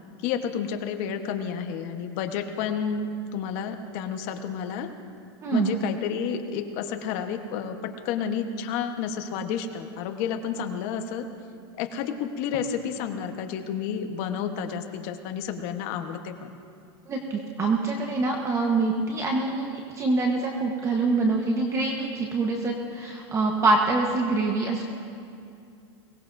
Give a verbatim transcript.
की आता तुमच्याकडे वेळ कमी आहे आणि बजेट पण तुम्हाला त्यानुसार तुम्हाला म्हणजे हं. काहीतरी एक असं ठराविक अ, पटकन आणि छान असं स्वादिष्ट, आरोग्याला पण चांगलं असं एखादी कुठली रेसिपी सांगणार का, जे तुम्ही बनवता जास्तीत जास्त आणि सगळ्यांना आवडते पण? नक्कीच. आमच्याकडे ना अ, मेथी आणि शेंगदाण्याचा कूट घालून बनवलेली ग्रेव्हीची थोडंसं अ, पातळ अशी ग्रेव्ही असते.